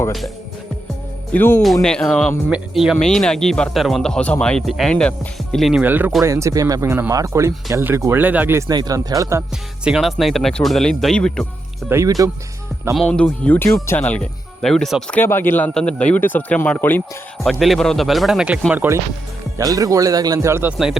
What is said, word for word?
ಹೋಗುತ್ತೆ. ಇದು ನೆ ಈಗ ಮೇಯ್ನಾಗಿ ಬರ್ತಾ ಇರುವಂಥ ಹೊಸ ಮಾಹಿತಿ. ಆ್ಯಂಡ್ ಇಲ್ಲಿ ನೀವೆಲ್ಲರೂ ಕೂಡ ಎನ್ ಸಿ ಪಿ ಎ ಮ್ಯಾಪಿಂಗನ್ನು ಮಾಡ್ಕೊಳ್ಳಿ. ಎಲ್ರಿಗೂ ಒಳ್ಳೇದಾಗಲಿ ಸ್ನೇಹಿತರೆ ಅಂತ ಹೇಳ್ತಾ ಸಿಗೋಣ ಸ್ನೇಹಿತರೆ ನೆಕ್ಸ್ಟ್ ವಿಡಿಯೋದಲ್ಲಿ. ದಯವಿಟ್ಟು ದಯವಿಟ್ಟು ನಮ್ಮ ಒಂದು ಯೂಟ್ಯೂಬ್ ಚಾನಲ್ಗೆ ದಯವಿಟ್ಟು ಸಬ್ಸ್ಕ್ರೈಬ್ ಆಗಿಲ್ಲ ಅಂತಂದರೆ ದಯವಿಟ್ಟು ಸಬ್ಸ್ಕ್ರೈಬ್ ಮಾಡ್ಕೊಳ್ಳಿ. ಪಕ್ಕದಲ್ಲಿ ಬರುವಂಥ ಬೆಲ್ ಬಟನ್ನ ಕ್ಲಿಕ್ ಮಾಡ್ಕೊಳ್ಳಿ. ಎಲ್ರಿಗೂ ಒಳ್ಳೇದಾಗಲಿ ಅಂತ ಹೇಳ್ತಾ ಸ್ನೇಹಿತರೆ.